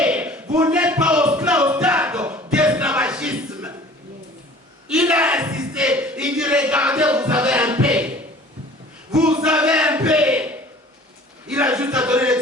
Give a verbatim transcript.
Vous n'êtes pas au stade d'esclavagisme. Il a insisté, il dit, regardez, vous avez un père. Vous avez un père. Il a juste à donner